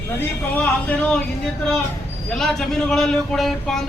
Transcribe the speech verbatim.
ನದಿ ಪ್ರವಾಹ ಅಲ್ಲದೇನೋ ಇನ್ನಿತರ ಎಲ್ಲಾ ಜಮೀನುಗಳಲ್ಲೂ ಕೂಡ ಏನಪ್ಪಾ